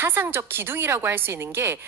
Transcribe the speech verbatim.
사상적 기둥이라고 할 수 있는 게